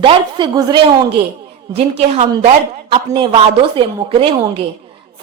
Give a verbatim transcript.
दर्द से गुजरे होंगे जिनके हमदर्द अपने वादों से मुकरे होंगे।